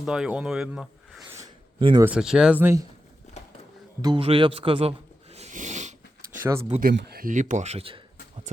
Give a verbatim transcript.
Даю, воно видно. Він височезний. Дуже, я б сказав. Зараз будемо ліпашити.